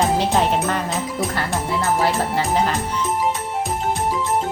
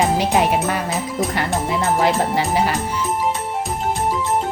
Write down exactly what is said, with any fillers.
กันไม่ไกลกันมากนะลูกค้าหน่องแนะนำไว้แบบนั้นนะคะ